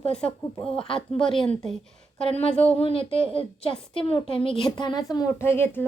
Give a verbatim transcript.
असं खूप आतपर्यंत आहे, कारण माझं ओव्हन आहे ते जास्ती मोठं आहे. मी घेतानाच मोठं घेतलं